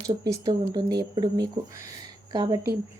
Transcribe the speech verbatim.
చూపిస్తూ ఉంటుంది ఎప్పుడు మీకు. కాబట్టి